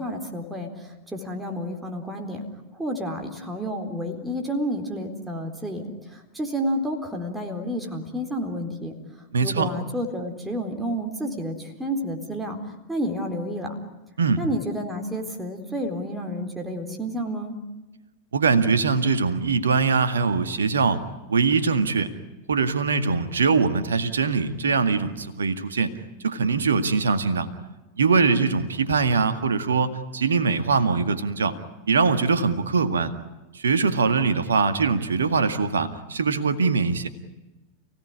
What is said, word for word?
化的词汇，只强调某一方的观点，或者啊常用“唯一真理”之类的字眼，这些呢都可能带有立场偏向的问题。如果啊没错。作者只有用自己的圈子的资料，那也要留意了。那你嗯。觉得哪些词最容易让人觉得有倾向呢？我感觉像这种异端呀，还有邪教、唯一正确，或者说那种只有我们才是真理这样的一种词汇一出现，就肯定具有倾向性的。一味的这种批判呀，或者说极力美化某一个宗教，也让我觉得很不客观。学术讨论里的话，这种绝对化的说法是不是会避免一些？